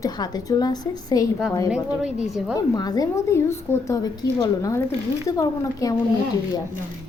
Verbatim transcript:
হাতে চলে আসে সেই অনেক বড়ই দিয়েছে, মাঝে মধ্যে ইউজ করতে হবে, কি বলো, না হলে তো বুঝতে পারবো না কেমন মেটেরিয়াল।